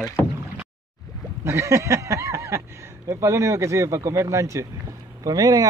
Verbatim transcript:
Es para lo único que sirve, para comer nanche. Pues miren.